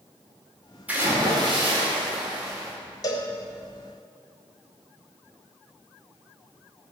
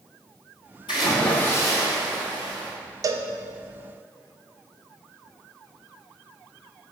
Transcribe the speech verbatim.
(no speech)